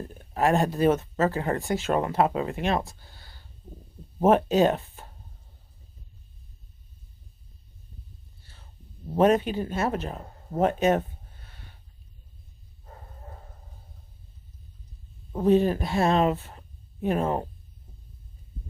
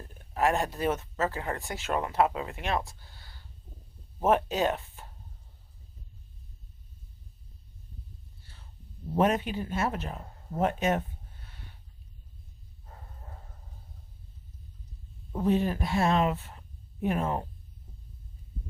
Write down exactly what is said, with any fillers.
I had to deal with a broken-hearted six-year-old on top of everything else. What if? What if he didn't have a job? What if we didn't have, you know,